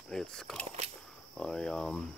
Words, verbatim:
It's cold. I um